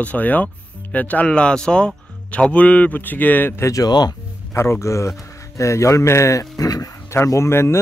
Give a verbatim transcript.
서요 잘라서 접을 붙이게 되죠. 바로 그 열매 잘 못 맺는